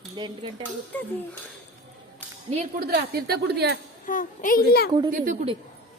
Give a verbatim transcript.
ಇಲ್ಲ ಎಂಟು ಗಂಟೆ ಆಗುತ್ತದೆ. ನೀರು ಕುಡಿದ್ರಾ? ತೀರ್ಥ ಕುಡಿದ್ಯಾ? ಇಲ್ಲ, ತೀರ್ಥ ಕುಡಿ.